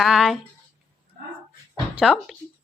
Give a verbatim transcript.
Bye. Chomp.